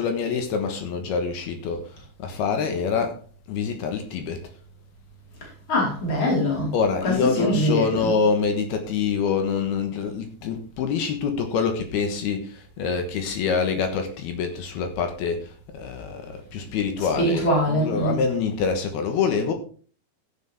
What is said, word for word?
La mia lista, ma sono già riuscito a fare, era visitare il Tibet. Ah, bello. Ora, Questo io sì non è sono meditativo, non- non- pulisci tutto quello che pensi eh, che sia legato al Tibet sulla parte eh, più spirituale. spirituale. A me non interessa quello, volevo